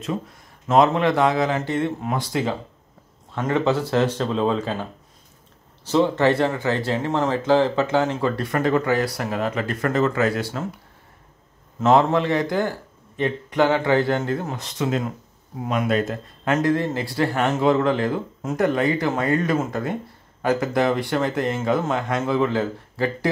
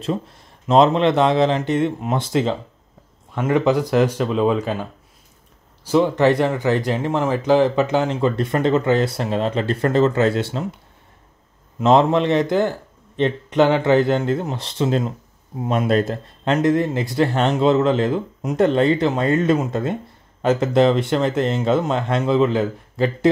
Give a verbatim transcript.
నార్మల్గా తాగాలంటే ఇది మస్తుగా హండ్రెడ్ పర్సెంట్ సజెస్టబుల్ ఎవరికైనా. సో ట్రై చేయండి ట్రై చేయండి మనం ఎట్లా ఎప్పట్లా ఇంకో డిఫరెంట్గా కూడా ట్రై చేస్తాం కదా, అట్లా డిఫరెంట్గా కూడా ట్రై చేసినాం. నార్మల్గా అయితే ఎట్లైనా ట్రై చేయండి, ఇది మస్తు ఉంది మంది అయితే. అండ్ ఇది నెక్స్ట్ డే హ్యాంగ్ ఓవర్ కూడా లేదు, ఉంటే లైట్ మైల్డ్గా ఉంటుంది, అది పెద్ద విషయం అయితే ఏం కాదు. మా హ్యాంగ్ ఓవర్ కూడా లేదు, గట్టిగా